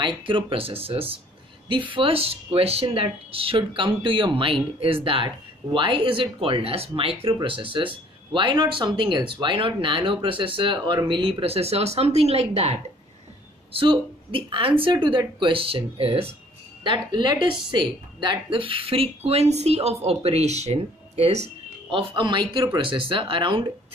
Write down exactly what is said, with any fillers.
microprocessors, the first question that should come to your mind is that why is it called as microprocessors? Why not something else? Why not nanoprocessor or milliprocessor or something like that? So the answer to that question is that let us say that the frequency of operation is of a microprocessor around